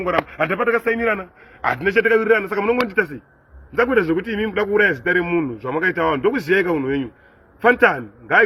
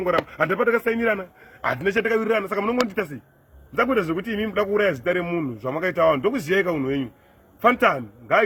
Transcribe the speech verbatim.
ngoram andapata kasainirana adina chataka wirirana saka munongondita sei ndakuita zvokuti imi muda kuuraya zita remunhu zvamakaitawo ndokuziyaika unhu wenyu Fantan